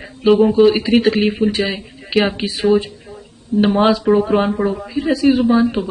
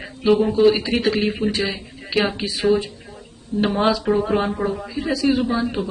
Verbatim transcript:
लोगों को इतनी तकलीफ पहुंचाए कि आपकी सोच नमाज पढ़ो, कुरान पढ़ो, फिर ऐसी जुबान तो